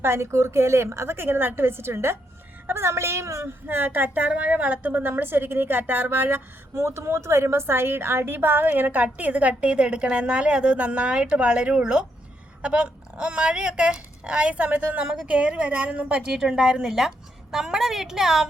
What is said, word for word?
പനിക്കൂർക്കയിലയും അതൊക്കെ ഇങ്ങനെ നട്ട് വെച്ചിട്ടുണ്ട്. അപ്പോൾ നമ്മൾ ഈ കറ്റാർവാഴ വളർത്തുമ്പോൾ നമ്മൾ ശരിക്കും ഈ കറ്റാർവാഴ മൂത്ത് മൂത്ത് വരുമ്പോൾ സൈഡ് അടിഭാഗം ഇങ്ങനെ കട്ട് ചെയ്ത് കട്ട് ചെയ്ത് എടുക്കണം, എന്നാലേ അത് നന്നായിട്ട് വളരുള്ളൂ. അപ്പം മഴയൊക്കെ ആയ സമയത്ത് നമുക്ക് കയറി വരാനൊന്നും പറ്റിയിട്ടുണ്ടായിരുന്നില്ല. നമ്മുടെ വീട്ടിലെ